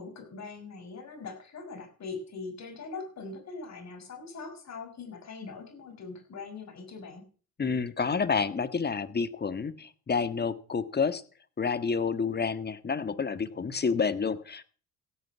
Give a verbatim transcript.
Vụ cực đoan này á, nó đật rất là đặc biệt, thì trên Trái Đất từng có cái loài nào sống sót sau khi mà thay đổi cái môi trường cực đoan như vậy chưa bạn? Ừm, có đó bạn, đó chính là vi khuẩn Deinococcus radiodurans nha, nó là một cái loại vi khuẩn siêu bền luôn.